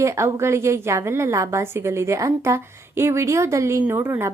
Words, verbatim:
ಅವುಗಳಿಗೆ ಯಾವೆಲ್ಲ ಲಾಭ ಸಿಗಲಿದೆ ಅಂತ ಈ ವಿಡಿಯೋದಲ್ಲಿ ನೋಡೋಣ.